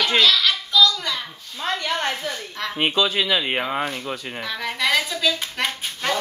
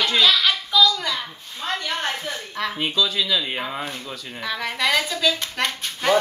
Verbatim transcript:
去。阿公啦，妈你要来这里啊？你过去那里啊，妈你过去那里。啊，来来来这边来。